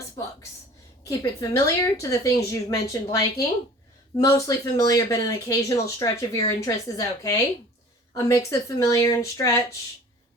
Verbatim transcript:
books. Keep it familiar to the things you've mentioned liking. Mostly familiar, but an occasional stretch of your interest is okay. A mix of familiar and stretch